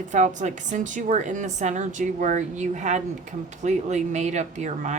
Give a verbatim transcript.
It felt like since you were in this energy where you hadn't completely made up your mind,